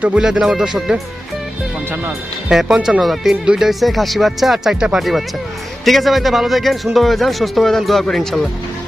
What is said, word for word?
তো বলে দিন আমার দর্শকদের পঞ্চান্ন হাজার হ্যাঁ পঞ্চান্ন হাজার তিন দুইটা হচ্ছে খাসি বাচ্চা আর চারটা পাটি বাচ্চা। ঠিক আছে ভাই, ভালো থাকেন, সুন্দরভাবে যান, সুস্থভাবে যান, দোয়া করি ইনশাল্লাহ।